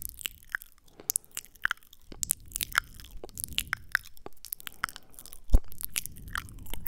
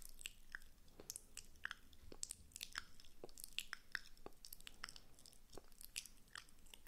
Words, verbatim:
(no speech)